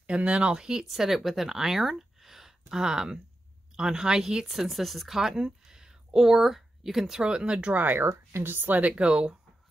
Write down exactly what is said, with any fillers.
and then I'll heat set it with an iron um, on high heat, since this is cotton, or you can throw it in the dryer and just let it go